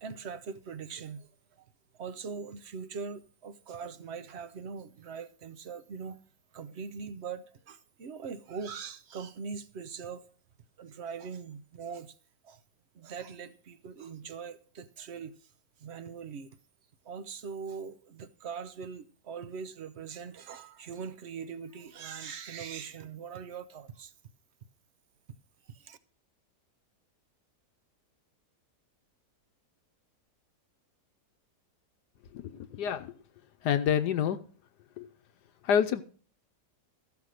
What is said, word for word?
and traffic prediction. Also, the future of cars might have, you know, drive themselves, you know, completely, but, you know, I hope companies preserve driving modes that let people enjoy the thrill manually. Also, the cars will always represent human creativity and innovation. What are your thoughts? Yeah. And then, you know, I also